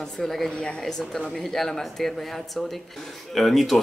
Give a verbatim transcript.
Főleg egy ilyen helyzettel, ami egy elemelt térben játszódik. Nyitó